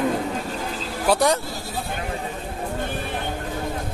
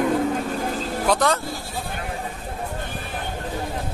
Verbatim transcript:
কত?